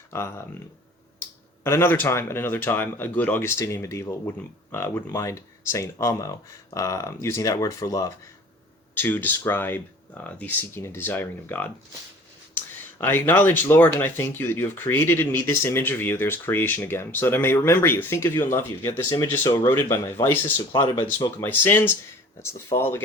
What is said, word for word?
Um, at another time, at another time, a good Augustinian medieval wouldn't uh, wouldn't mind saying amo, um, using that word for love, to describe uh, the seeking and desiring of God. I acknowledge, Lord, and I thank you that you have created in me this image of you, there's creation again, so that I may remember you, think of you, and love you. Yet this image is so eroded by my vices, so clouded by the smoke of my sins. That's the fall again.